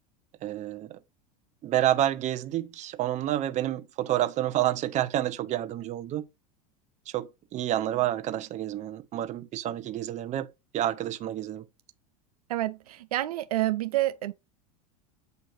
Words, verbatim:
Eee, beraber gezdik onunla ve benim fotoğraflarımı falan çekerken de çok yardımcı oldu. Çok iyi yanları var arkadaşla gezmenin. Umarım bir sonraki gezilerimde hep bir arkadaşımla gezerim. Evet. Yani, eee, bir de, e